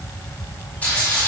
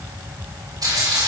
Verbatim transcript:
(no speech)